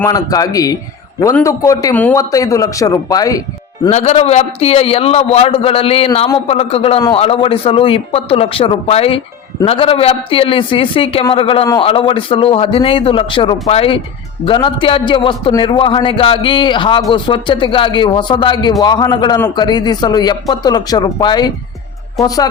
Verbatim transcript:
ನಿರ್ಮಾಣಕ್ಕಾಗಿ ಒಂದು ಕೋಟಿ ಮೂವತ್ತೈದು ಲಕ್ಷ ರೂಪಾಯಿ, ನಗರ ವ್ಯಾಪ್ತಿಯ ಎಲ್ಲ ವಾರ್ಡ್ಗಳಲ್ಲಿ ನಾಮಫಲಕಗಳನ್ನು ಅಳವಡಿಸಲು ಇಪ್ಪತ್ತು ಲಕ್ಷ ರೂಪಾಯಿ, ನಗರ ವ್ಯಾಪ್ತಿಯಲ್ಲಿ ಸಿಸಿ ಕ್ಯಾಮೆರಾಗಳನ್ನು ಅಳವಡಿಸಲು ಹದಿನೈದು ಲಕ್ಷ ರೂಪಾಯಿ, ಘನತ್ಯಾಜ್ಯ ವಸ್ತು ನಿರ್ವಹಣೆಗಾಗಿ ಹಾಗೂ ಸ್ವಚ್ಛತೆಗಾಗಿ ಹೊಸದಾಗಿ ವಾಹನಗಳನ್ನು ಖರೀದಿಸಲು ಎಪ್ಪತ್ತು ಲಕ್ಷ ರೂಪಾಯಿ, ಹೊಸ